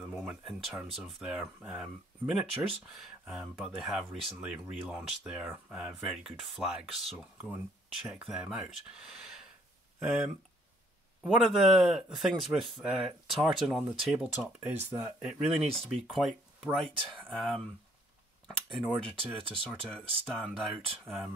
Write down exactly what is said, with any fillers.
the moment in terms of their um, miniatures, um, but they have recently relaunched their uh, very good flags, so go and check them out. Um, one of the things with uh, tartan on the tabletop is that it really needs to be quite bright um, in order to, to sort of stand out um,